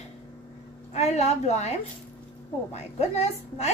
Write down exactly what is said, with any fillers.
I love limes. Oh my goodness. Nice.